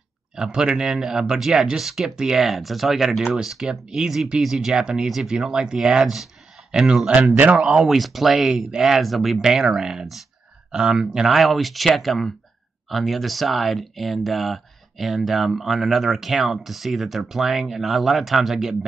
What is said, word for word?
uh, put it in. Uh, but yeah, just skip the ads. That's all you got to do is skip. Easy peasy Japanese. If you don't like the ads, and and they don't always play ads. There'll be banner ads, um, and I always check them on the other side and uh, and um, on another account to see that they're playing. And a lot of times I get